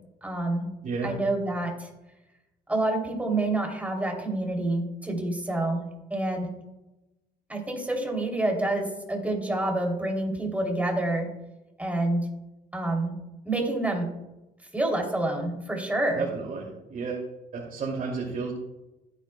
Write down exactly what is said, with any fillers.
Um, I Yeah. know that a lot of people may not have that community to do so, and I think social media does a good job of bringing people together and, um, making them feel less alone, for sure. Definitely. Yeah. Sometimes it feels